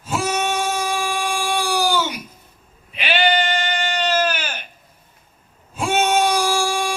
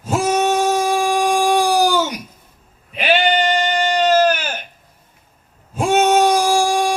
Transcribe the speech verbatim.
Who? Yeah. Who?